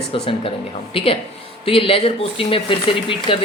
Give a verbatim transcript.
Discussion करेंगे हम, ठीक है। तो ये लेजर पोस्टिंग में फिर से रिपीट कर